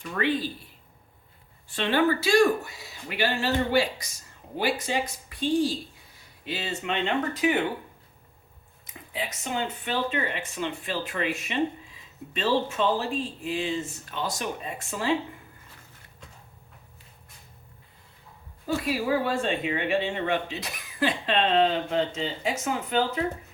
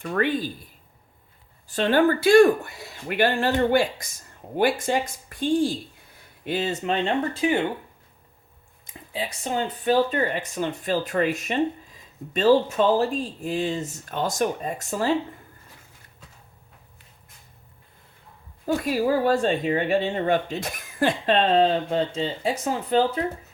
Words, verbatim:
three. So number two, we got another Wix. Wix X P is my number two. Excellent filter, excellent filtration. Build quality is also excellent. Okay, where was I here? I got interrupted. but uh, excellent filter.